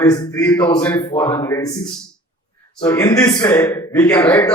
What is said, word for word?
is three thousand four hundred sixty. So in this way, we can write the